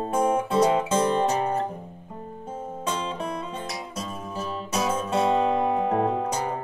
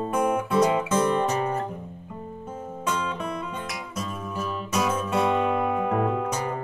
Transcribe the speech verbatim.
(no speech)